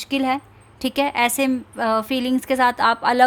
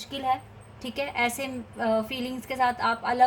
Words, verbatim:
मुश्किल है, ठीक है? ऐसे फीलिंग्स के साथ आप अलग